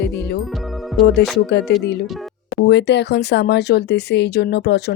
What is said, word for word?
দিল, রোদে শুকাতে দিল। কুয়েতে এখন সামার চলতেছে, এই জন্য প্রচন্ড